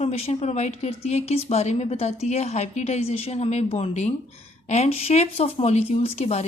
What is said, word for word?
information provide करती है, किस बारे में बताती है, हाइब्रिडाइजेशन हमें bonding and shapes of molecules के बारे